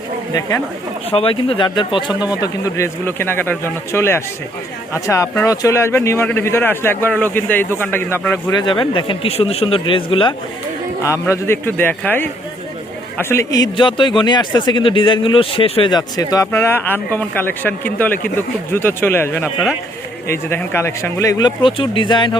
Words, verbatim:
দেখেন সবাই কিন্তু যার যার পছন্দ মতো কিন্তু ড্রেসগুলো কেনাকাটার জন্য চলে আসছে। আচ্ছা আপনারাও চলে আসবেন, নিউ মার্কেটের ভিতরে আসলে একবার হলেও কিন্তু এই দোকানটা কিন্তু আপনারা ঘুরে যাবেন। দেখেন কি সুন্দর সুন্দর ড্রেসগুলা। আমরা যদি একটু দেখাই, আসলে ঈদ যতই ঘনিয়ে আসতেছে কিন্তু ডিজাইনগুলো শেষ হয়ে যাচ্ছে। তো আপনারা আনকমন কালেকশন কিনতে হলে কিন্তু খুব দ্রুত চলে আসবেন আপনারা। এই যে দেখেন কালেকশনগুলো, এগুলো প্রচুর ডিজাইন হবে।